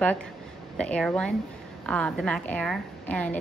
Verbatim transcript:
book, the Air one, uh, the Mac Air, and